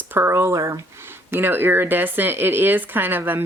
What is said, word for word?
pearl or, you know, iridescent. It is kind of a